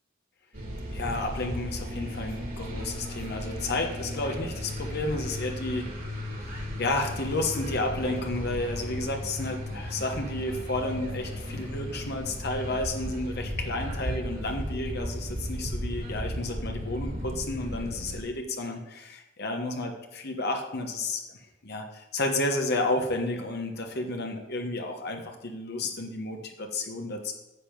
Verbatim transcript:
Ja, Ablenkung ist auf jeden Fall ein großes Thema. Also, Zeit ist, glaube ich, nicht das Problem. Es ist eher die ja, die Lust und die Ablenkung, weil also, wie gesagt, das sind halt Sachen, die fordern echt viel Hirnschmalz teilweise und sind recht kleinteilig und langwierig. Also, es ist jetzt nicht so wie: „Ja, ich muss halt mal die Wohnung putzen und dann ist es erledigt“, sondern ja, da muss man halt viel beachten. Es ist ja, ist halt sehr, sehr, sehr aufwendig und da fehlt mir dann irgendwie auch einfach die Lust und die Motivation dazu.